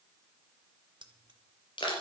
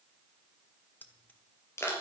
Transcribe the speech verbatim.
(no speech)